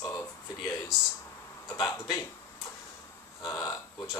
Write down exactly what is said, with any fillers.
of videos about the bean, uh, which